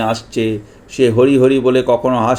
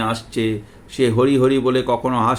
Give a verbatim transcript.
আসছে। সে হরি হরি বলে কখনো হাস